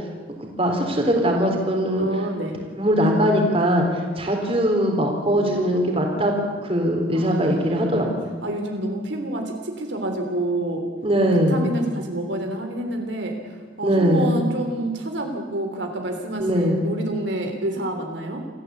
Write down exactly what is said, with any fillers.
막 흡수되고 나머지 거는 아, 네. 몸을 나가니까 자주 먹어주는 게 맞다고 그 의사가 얘기를 하더라고요. 아 요즘 너무 피부가 칙칙해져가지고 네. 비타민을 다시 먹어야 되나 하긴 했는데 어, 네. 한번 좀 찾아보고 그 아까 말씀하신 네. 우리 동네 의사 맞나요?